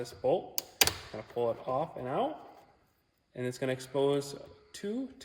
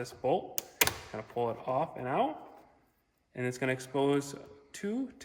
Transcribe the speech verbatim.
this bolt. I'm gonna pull it off and out, and it's gonna expose two